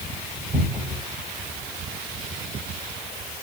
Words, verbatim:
(no speech)